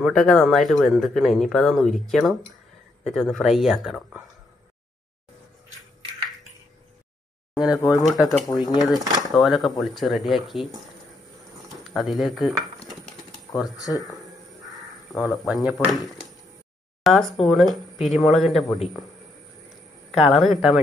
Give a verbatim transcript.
മുട്ടൊക്കെ നന്നായിട്ട് വെന്തിക്കണം. ഇനിയിപ്പോൾ അതൊന്ന് ഉരിക്കണം, എന്നിട്ടൊന്ന് ഫ്രൈ ആക്കണം. അങ്ങനെ കോഴിമുട്ടൊക്കെ പുഴുങ്ങിയത് തോലൊക്കെ പൊളിച്ച് റെഡിയാക്കി അതിലേക്ക് കുറച്ച് മുളക് മഞ്ഞൾപ്പൊടി, ആ സ്പൂണ് പിരിമുളകിൻ്റെ പൊടി, കളറ് കിട്ടാൻ വേണ്ടി